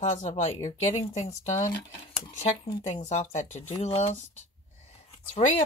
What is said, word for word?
positive light. You're getting things done. You're checking things off that to-do list. Three of